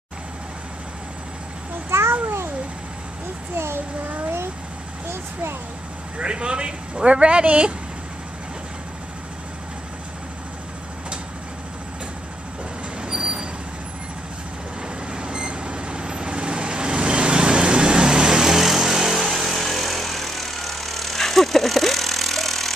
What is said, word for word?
This way, Mommy. This way. You ready, Mommy? We're ready.